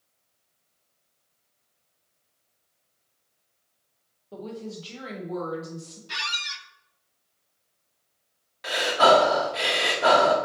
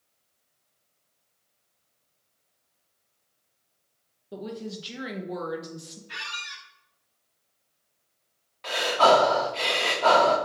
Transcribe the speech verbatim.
But with his jeering words and